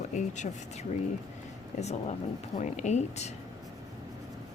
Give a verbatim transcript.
H of three is eleven point eight.